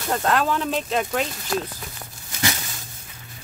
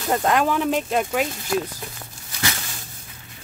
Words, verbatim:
because I want to make a grape juice.